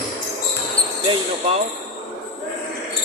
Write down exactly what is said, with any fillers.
Pega meu pau.